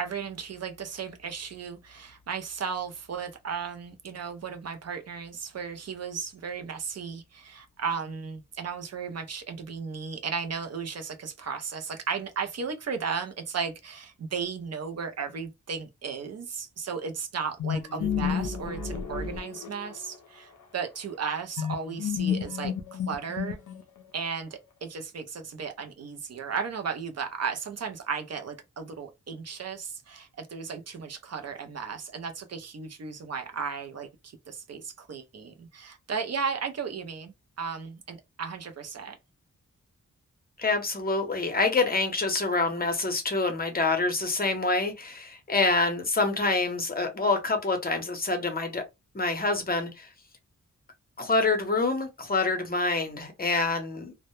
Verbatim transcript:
I ran into like the same issue myself with um you know one of my partners where he was very messy, um and I was very much into being neat, and I know it was just like his process. Like I I feel like for them it's like they know where everything is, so it's not like a mess or it's an organized mess. But to us, all we see is like clutter, and it just makes us a bit uneasier. I don't know about you, but I, sometimes I get like a little anxious if there's like too much clutter and mess, and that's like a huge reason why I like keep the space clean. But yeah, I, I get what you mean, um, and a hundred percent. Absolutely. I get anxious around messes too, and my daughter's the same way. And sometimes, uh, well, a couple of times I've said to my da- my husband, cluttered room, cluttered mind. And